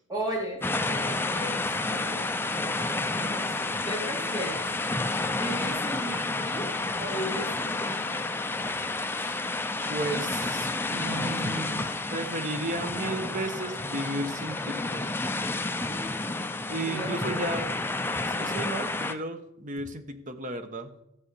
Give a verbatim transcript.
Oye. ¿Qué prefieres? ¿Vivir sin internet o vivir sin teléfono? Pues preferiría mil veces vivir sin TikTok. Y incluso ya, sí, no, prefiero vivir sin TikTok, la verdad.